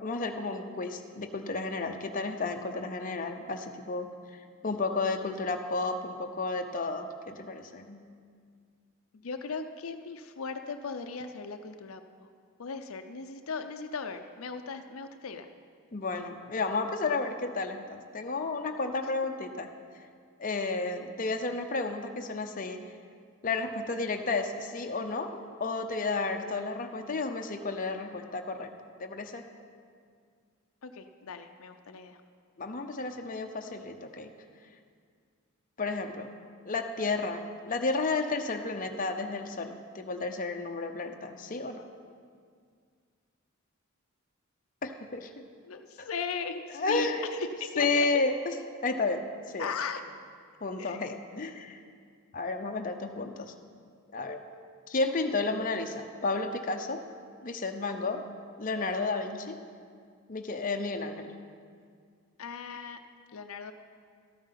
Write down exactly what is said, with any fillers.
Vamos a hacer como un quiz de cultura general. ¿Qué tal estás en cultura general? Así tipo un poco de cultura pop, un poco de todo. ¿Qué te parece? Yo creo que mi fuerte podría ser la cultura pop. Puede ser. Necesito, necesito ver. Me gusta, me gusta esta idea. Bueno, y vamos a empezar a ver qué tal estás. Tengo unas cuantas preguntitas. Eh, te voy a hacer unas preguntas que son así. La respuesta directa es sí o no, o te voy a dar todas las respuestas y vos me decís cuál es la respuesta correcta. ¿Te parece? Ok, dale, me gusta la idea. Vamos a empezar así medio facilito, ¿ok? Por ejemplo, la Tierra. La Tierra es el tercer planeta desde el Sol, tipo el tercer número de planeta, ¿sí o no? No sé, sí. Sí, ahí está bien, sí. Punto. A ver, vamos a meter tus puntos. A ver, ¿quién pintó la Mona Lisa? ¿Pablo Picasso, Vincent Van Gogh, Leonardo da Vinci, Miguel, eh, Miguel Ángel? Ah, Leonardo